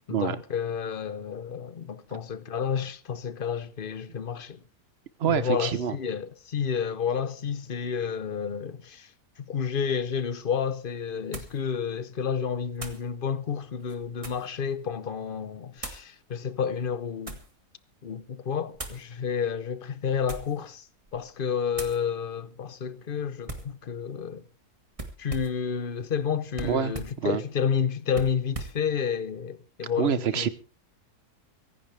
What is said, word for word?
Ouais. Donc, euh, donc dans ce cas-là, je, dans ce cas-là, je vais, je vais marcher. Ouais, Mais voilà, effectivement. si, euh, si, euh, voilà, si c'est, euh, du coup, j'ai, j'ai le choix, c'est, euh, est-ce que, est-ce que là, j'ai envie d'une d'une bonne course ou de, de marcher pendant, je sais pas, une heure ou, ou, ou quoi? Je vais, euh, je vais préférer la course parce que, euh, parce que je trouve que tu, c'est bon, tu, Ouais, tu, ter- ouais. tu termines, tu termines vite fait et, et voilà, Oui, c'est tout. effectivement.